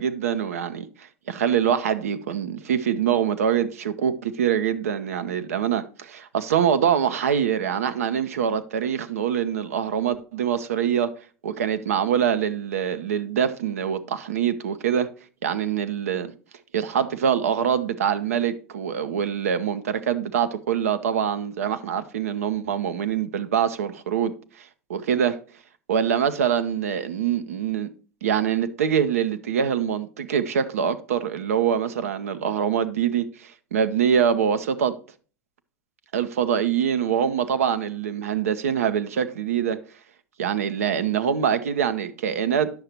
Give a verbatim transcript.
جدا، ويعني يخلي الواحد يكون في في دماغه متواجد شكوك كتيرة جدا يعني الأمانة. أصل هو موضوع محير، يعني احنا هنمشي ورا التاريخ نقول إن الأهرامات دي مصرية وكانت معمولة لل... للدفن والتحنيط وكده، يعني إن ال... يتحط فيها الأغراض بتاع الملك و- والممتلكات بتاعته كلها، طبعا زي ما احنا عارفين إن هم مؤمنين بالبعث والخروج وكده. ولا مثلا ن- ن- يعني نتجه للاتجاه المنطقي بشكل أكتر، اللي هو مثلا إن الأهرامات دي دي مبنية بواسطة الفضائيين، وهم طبعا اللي مهندسينها بالشكل دي ده. يعني لان هم اكيد يعني كائنات